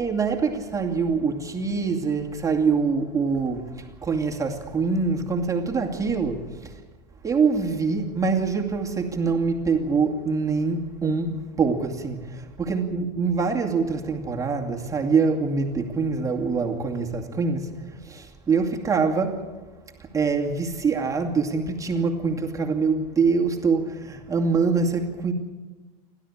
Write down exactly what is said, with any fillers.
Na época que saiu o teaser, que saiu o Conheça as Queens, quando saiu tudo aquilo, eu vi, mas eu juro pra você que não me pegou nem um pouco, assim. Porque em várias outras temporadas saía o Meet the Queens, né, o, o Conheça as Queens, e eu ficava é, viciado, sempre tinha uma Queen que eu ficava, meu Deus, tô amando essa Queen.